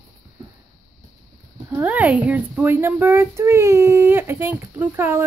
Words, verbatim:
Hi, here's boy number three. I think blue collar.